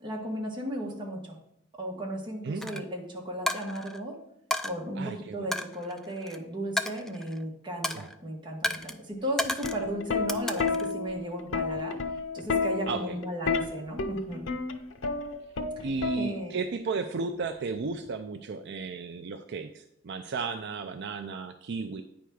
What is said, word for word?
La combinación me gusta mucho, o conocí incluso ¿Mm? el el chocolate amargo con un Ay, qué poquito de bueno. chocolate dulce, me encanta, Ajá. me encanta, me encanta. Si todo es superdulce, no, la verdad es que sí me llego a empalagar, entonces que haya Ah, como un okey. balance, ¿no? Ujú. ¿Y qué Eh tipo de fruta te gusta mucho en los cakes? ¿Manzana, banana, kiwi?